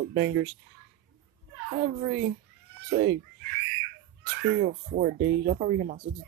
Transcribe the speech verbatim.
bangers every, say, three or four days. Y'all probably hear my sister